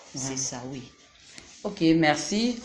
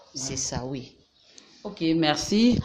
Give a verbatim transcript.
C'est ça, oui. Ok, merci.